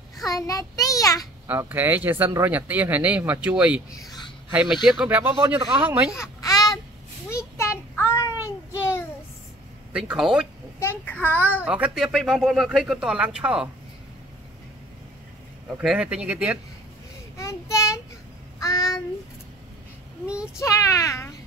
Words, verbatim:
Nè tia. Ok, chơi sân rồi nhặt tia này đi mà chui. Hay mày tiếp con bé bóng vốn như tao có không mình? Um, we done orange juice. Tính khổ. Tính khổ. Ờ cái tiếp với bóng vốn mà khi con tỏ lắng cho. Ok, hay tính những cái tiết. And then um, mi cha.